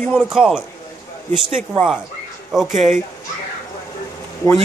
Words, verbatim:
you want to call it, your stick rod, okay? When you